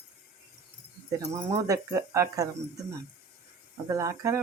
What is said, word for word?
ಇದರ ಮೊದಕ್ಕೆ ಆಕಾರ ಅಂತ ನಾನು ಮೊದಲು ಆಕಾರ